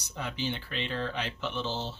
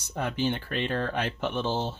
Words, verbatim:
Uh, being the creator, I put little